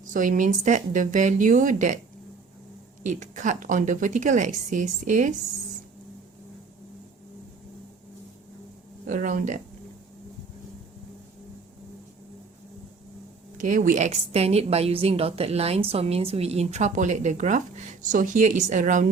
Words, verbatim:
So it means that the value that it cut on the vertical axis is around that. Okay, we extend it by using dotted lines, so it means we interpolate the graph. So here is around